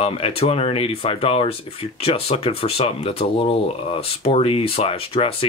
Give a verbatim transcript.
Um, at two hundred eighty-five dollars, if you're just looking for something that's a little uh, sporty slash dressy,